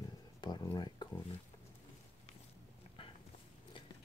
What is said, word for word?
bottom right corner.